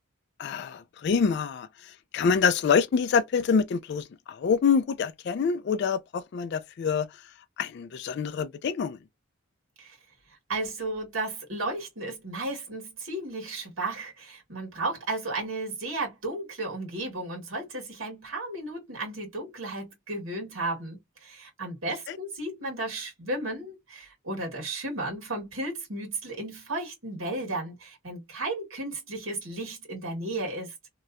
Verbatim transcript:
Ah, prima. Kann man das Leuchten dieser Pilze mit den bloßen Augen gut erkennen oder braucht man dafür ein besondere Bedingungen? Also das Leuchten ist meistens ziemlich schwach. Man braucht also eine sehr dunkle Umgebung und sollte sich ein paar Minuten an die Dunkelheit gewöhnt haben. Am besten Echt? sieht man das Schwimmen oder das Schimmern vom Pilzmützel in feuchten Wäldern, wenn kein künstliches Licht in der Nähe ist.